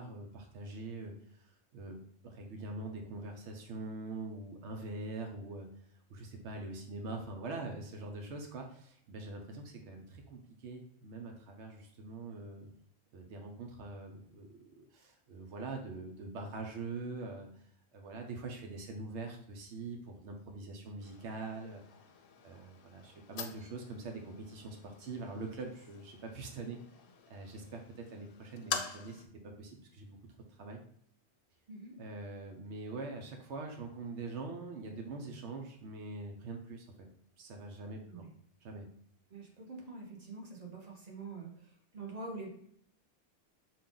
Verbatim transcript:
partager euh, régulièrement des conversations ou un verre ou, euh, ou je sais pas, aller au cinéma, enfin voilà, ce genre de choses quoi. Ben, j'ai l'impression que c'est quand même très compliqué, même à travers justement euh, euh, des rencontres euh, euh, voilà, de, de barrageux. Euh, euh, voilà. Des fois, je fais des scènes ouvertes aussi pour de l'improvisation musicale. Euh, voilà, je fais pas mal de choses comme ça, des compétitions sportives. Alors le club, je n'ai pas pu cette année. Euh, j'espère peut-être l'année prochaine, mais cette année, c'était pas possible parce que j'ai beaucoup trop de travail. Mmh. Euh, mais ouais, à chaque fois, je rencontre des gens, il y a de bons échanges, mais rien de plus en fait. Ça va jamais plus loin. Jamais. Mais je peux comprendre effectivement que ça soit pas forcément euh, l'endroit où les